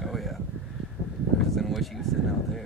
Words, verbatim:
Oh yeah. Because then what you sitting out there?